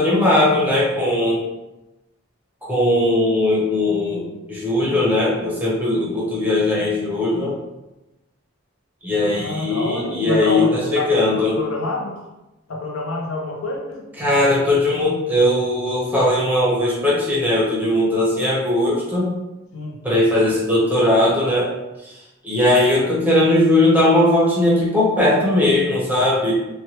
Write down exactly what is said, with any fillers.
Animado, né, com, com o julho, né? Eu sempre curto viajar em julho. E aí, e Mas aí tá não, tá, tá pro- chegando. programado? Tá programado já alguma coisa? Cara, eu tô de mu- eu falei uma vez pra ti, né? Eu tô de mudança em agosto Sim. pra ir fazer esse doutorado, né? E aí eu tô querendo em julho dar uma voltinha aqui por perto mesmo, sabe?